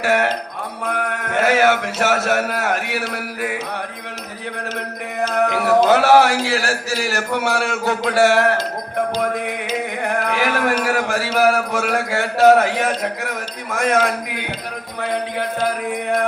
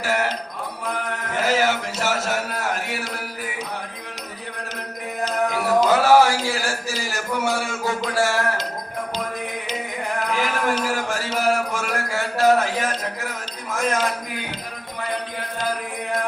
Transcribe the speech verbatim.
பிசாசான அறியணும் என்று அறிவன் தெரிய வேணும் என்று எங்க போலா இங்க இடத்தில் எப்பமார்கள் கூப்பிட போதே வேணும் என்கிற பரிவார பொருளை கேட்டார் ஐயா சக்கரவர்த்தி மாயாண்டி சக்கரவர்த்தி மாயாண்டி கேட்டாரு.